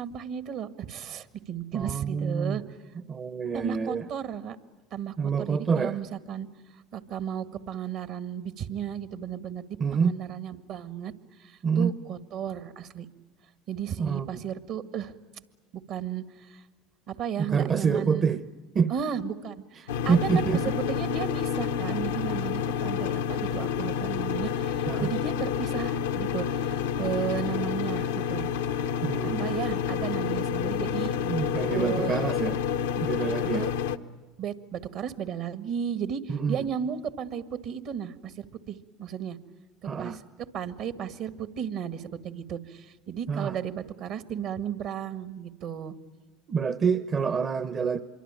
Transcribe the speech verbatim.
sampahnya itu loh, bikin geles gitu. Oh, iya, Tambah iya, iya. kotor, Kak. Tambah Tambah kotor. Jadi kotor kalau ya? misalkan Kakak mau ke Pangandaran beach-nya gitu, bener-bener di Hmm, Pangandarannya banget, hmm. tuh kotor asli. Jadi si Oh, pasir tuh eh bukan apa ya, bukan nggak pasir nyaman. putih. Ah, bukan. Ada kan pasir putihnya dia misah kan. Jadi namanya tuh pantai apa gitu aku lupa namanya. Jadi Nah, dia terpisah gitu. Eh namanya gitu. Apa hmm. ya? Ada namanya sendiri. Jadi Bukan di Batu eh Karas ya? Beda lagi ya? bed Batu Karas beda lagi. Jadi dia Hmm. nyambung ke Pantai Putih itu nah, Pasir Putih maksudnya. Ke pas Ah, ke Pantai Pasir Putih nah disebutnya gitu. Jadi kalau ah. dari Batu Karas tinggal nyebrang gitu. Berarti kalau orang jalan